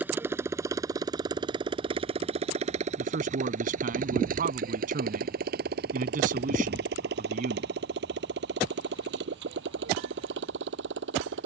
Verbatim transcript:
The first war of this kind would probably terminate in a dissolution of the Union.